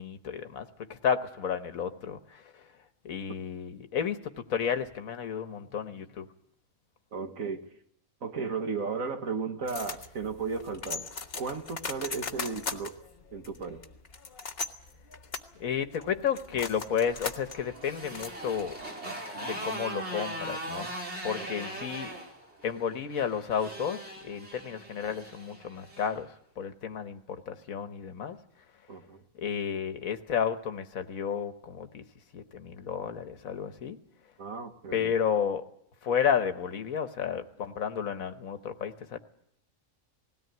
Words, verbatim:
y demás, porque estaba acostumbrado en el otro. Y he visto tutoriales que me han ayudado un montón en YouTube. Ok, ok, Rodrigo, ahora la pregunta que no podía faltar. ¿Cuánto sale ese vehículo en tu país? Eh, te cuento que lo puedes, o sea, es que depende mucho de cómo lo compras, ¿no? Porque en sí, en Bolivia los autos, en términos generales, son mucho más caros por el tema de importación y demás. Uh-huh. Eh, este auto me salió como diecisiete mil dólares, algo así. Ah, okay. Pero fuera de Bolivia, o sea, comprándolo en algún otro país, te sale